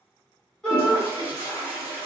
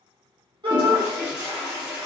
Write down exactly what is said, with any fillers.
(no speech)